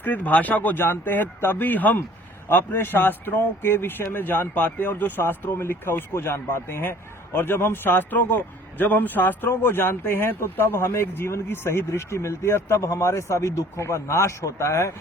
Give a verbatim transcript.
संस्कृत भाषा को जानते हैं तभी हम अपने शास्त्रों के विषय में जान पाते हैं और जो शास्त्रों में लिखा उसको जान पाते हैं। और जब हम शास्त्रों को जब हम शास्त्रों को जानते हैं तो तब हमें एक जीवन की सही दृष्टि मिलती है, तब हमारे सभी दुखों का नाश होता है।